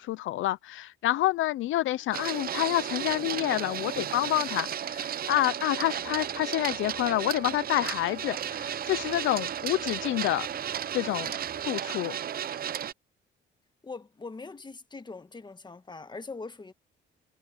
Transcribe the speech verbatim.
出头了，然后呢，你又得想，哎，他要成家立业了，我得帮帮他，啊啊，他他他现在结婚了，我得帮他带孩子，这是那种无止境的这种付出。我我没有这这种这种想法，而且我属于